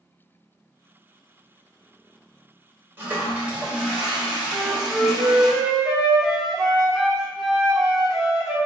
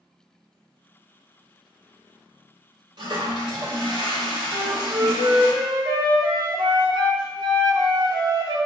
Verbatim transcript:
(no speech)